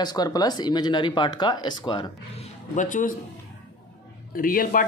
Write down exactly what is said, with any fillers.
Square plus imaginary part का square. बच्चों real part